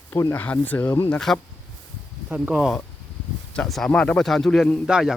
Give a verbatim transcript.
พ่นอาหารเสริมนะครับท่านก็จะสามารถรับประทานทุเรียนได้อย่าง